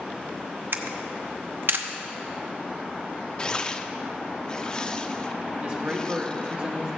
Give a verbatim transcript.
This great bird